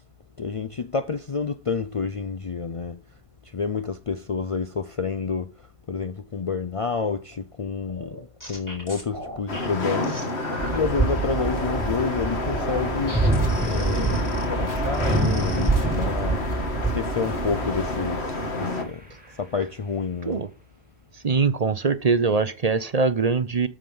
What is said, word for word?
que a gente está precisando tanto hoje em dia, né? A gente vê muitas pessoas aí sofrendo, por exemplo, com burnout, com, com outros tipos de problemas, que às vezes através do jogo ele consegue esquecer um pouco desse, desse, dessa parte ruim, né? Sim, com certeza. Eu acho que essa é a grande